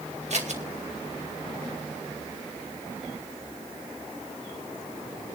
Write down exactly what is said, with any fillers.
(no speech)